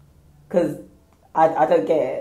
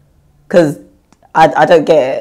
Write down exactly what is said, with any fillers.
Because I, I don't get it.